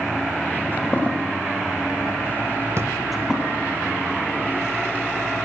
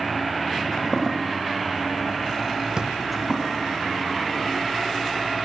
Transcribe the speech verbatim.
(no speech)